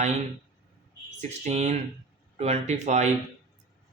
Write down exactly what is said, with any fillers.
nine, sixteen, twenty-five,